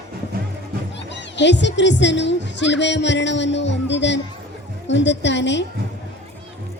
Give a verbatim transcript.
ಯೇಸು ಕ್ರಿಸ್ತನು ಶಿಲುಬೆಯ ಮರಣವನ್ನು ಹೊಂದಿದ ಹೊಂದುತ್ತಾನೆ.